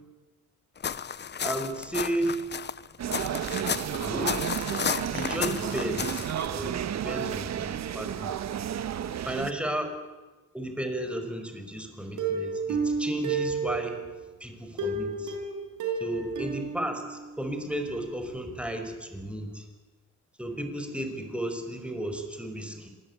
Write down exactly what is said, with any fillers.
I would say it just depends. Depends. But financial independence doesn't reduce commitment. It changes why people commit. So in the past, commitment was often tied to need. So people stayed because living was too risky.